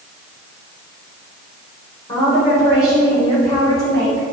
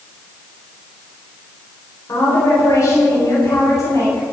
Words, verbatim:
All the reparation in your power to make,